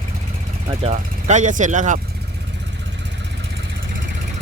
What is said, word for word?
น่าจะใกล้จะเสร็จแล้วครับ